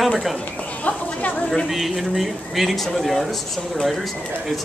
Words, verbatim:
Comic-Con. We're going to be interviewing some of the artists, some of the writers. It's